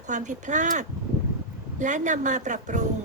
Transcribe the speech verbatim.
ความผิดพลาดและนำมาปรับปรุง